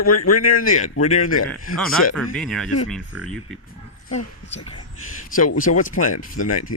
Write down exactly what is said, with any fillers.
we're, we're nearing the end. We're nearing the okay. end. Oh, not so, for being here. I just mean for you people. Oh, it's okay. So, so what's planned for the nineteenth?